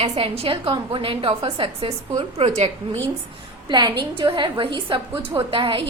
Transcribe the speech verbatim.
Essential component of a successful project means planning जो है वही सब कुछ होता है।